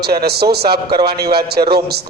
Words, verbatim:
છે અને શું સાફ કરવાની વાત છે? રૂમ્સ.